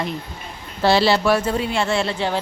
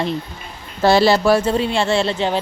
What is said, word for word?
नाही. तर याला बळजबरी मी आता याला जेवायला